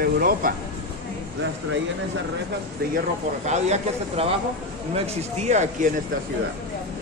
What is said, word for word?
De Europa. Las traían esas rejas de hierro forjado, ya que ese trabajo no existía aquí en esta ciudad.